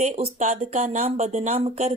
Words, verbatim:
से उस्ताद का नाम बदनाम कर